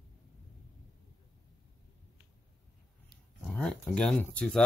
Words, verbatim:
All right, again, two thousand.